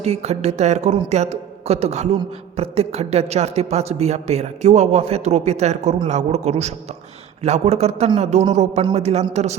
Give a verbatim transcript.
ती खड्डे तयार करून त्यात खत घालून प्रत्येक खड्ड्यात चार ते पाच बिया पेरा किंवा वाफ्यात रोपे तयार करून लागवड करू शकता. लागवड करताना दोन रोपांमधील अंतर